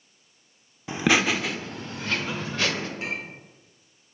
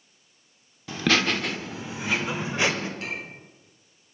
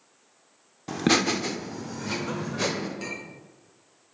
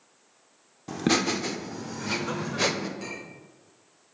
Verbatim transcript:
(no speech)